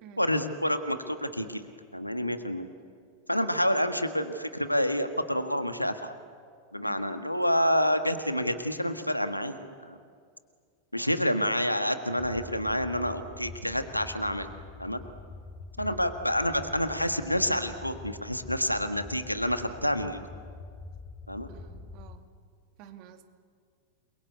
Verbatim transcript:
ولا ولا مكتوب لك كيف يعني مية بالمية. انا بحاول امشي الفكره بقى ايه قدر الله ما شاء. بمعنى هو جات لي ما جاتليش انا مش فارقه معايا، مش إمم. هيفرق معايا قد ما انا هيفرق معايا ان انا اجتهدت عشان اعملها. تمام. انا ب... إمم. انا ب... انا بحاسب نفسي على الحكم، مش بحاسب نفسي على النتيجه اللي انا خدتها. تمام. آه، فاهمة قصدك.